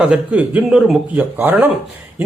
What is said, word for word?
அதற்கு இன்னொரு முக்கிய காரணம்